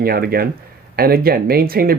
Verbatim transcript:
out again. And again, maintain the